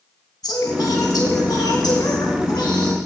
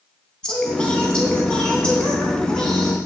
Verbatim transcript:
Jingle bell, jingle bell, jingle all the way.